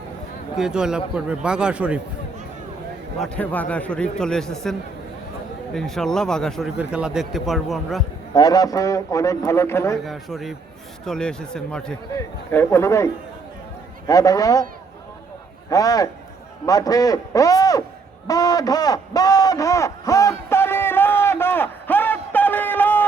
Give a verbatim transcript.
কে জয়লাভ করবে? বাঘা শরীফ, মাঠে বাঘা শরীফ চলে এসেছেন। ইনশাল্লাহ বাঘা শরীফের খেলা দেখতে পারবো আমরা। অনেক ভালো খেলে বাঘা শরীফ চলে এসেছেন মাঠে। ভাই হ্যাঁ ভাইয়া, হ্যাঁ মাঠে ও বাঘা বাঘা হাততালি লাগা হাততালি লাগা।